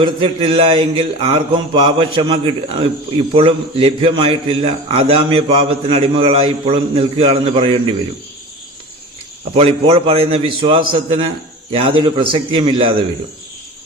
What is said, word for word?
തീർത്തിട്ടില്ല എങ്കിൽ ആർക്കും പാപക്ഷമ ഇപ്പോഴും ലഭ്യമായിട്ടില്ല. ആദാമ്യ പാപത്തിന് അടിമകളായി ഇപ്പോഴും നിൽക്കുകയാണെന്ന് പറയേണ്ടി വരും. അപ്പോൾ ഇപ്പോൾ പറയുന്ന വിശ്വാസത്തിന് യാതൊരു പ്രസക്തിയുമില്ലാതെ വരും.